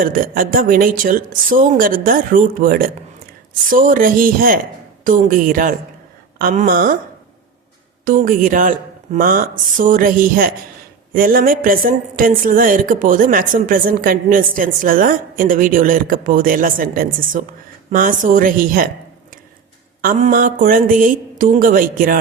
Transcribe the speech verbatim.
அதுதான் வினைச்சொல். சோங்கிறது தான் ரூட் வேர்டு. சோ ரஹி ஹை தூங்குகிறாள். அம்மா தூங்குகிறாள். மா சோ ரஹி ஹை. இது எல்லாமே ப்ரெசன்ட் டென்ஸில் தான் இருக்க போகுது. மேக்ஸிமம் ப்ரெசன்ட் கண்டினியூஸ் டென்ஸில் தான் இந்த வீடியோவில் இருக்க போகுது எல்லா சென்டென்சஸும். மா சோ ரஹி ஹை. அம்மா குழந்தையை தூங்க வைக்கிறாள்.